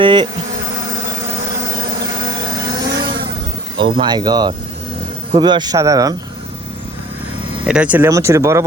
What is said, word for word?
ও মাই god, খুবই অসাধারণ। এটা হচ্ছে লেমন চেরি বড়